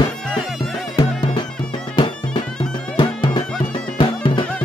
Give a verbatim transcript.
(no speech)